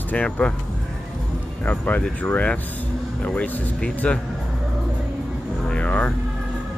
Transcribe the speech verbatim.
Tampa, out by the giraffes, Oasis Pizza. There they are.